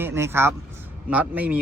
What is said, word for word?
นี่ครับน็อตไม่มี